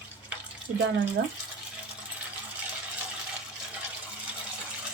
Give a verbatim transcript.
నిదానంగా